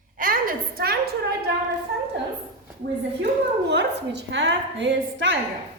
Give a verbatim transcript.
And it's time to write down a sentence with a few more words which have this diagram.